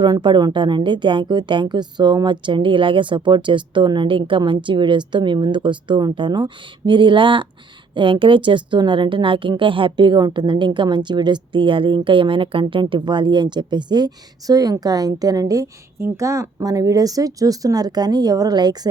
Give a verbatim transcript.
రుణపడి ఉంటానండి. Thank you thank you so much అండి. ఇలాగే సపోర్ట్ చేస్తూ ఉండండి. ఇంకా మంచి వీడియోస్తో మీ ముందుకు వస్తూ ఉంటాను. మీరు ఇలా ఎంకరేజ్ చేస్తున్నారంటే నాకు ఇంకా హ్యాపీగా ఉంటుందండి. ఇంకా మంచి వీడియోస్ తీయాలి, ఇంకా ఏమైనా కంటెంట్ ఇవ్వాలి అని చెప్పేసి. సో ఇంకా ఇంతేనండి. ఇంకా మన వీడియోస్ చూస్తున్నారు కానీ ఎవరు లైక్స్